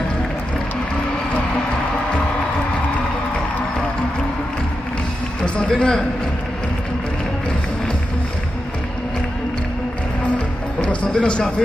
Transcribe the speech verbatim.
Konstantine! O Konstantinos Kafe